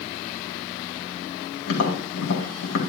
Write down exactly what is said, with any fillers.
(no speech)